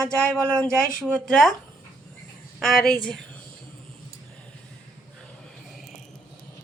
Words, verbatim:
জয় বলরাম, জয় সুভদ্রা। আর এই যে